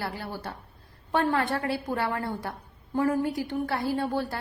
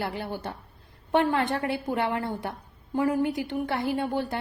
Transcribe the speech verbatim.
लागला होता, पण माझ्याकडे पुरावा नव्हता, म्हणून मी तिथून काही न बोलता